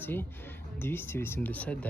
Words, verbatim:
двісті вісімдесят дев'ять.